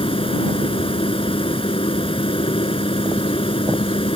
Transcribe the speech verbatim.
(no speech)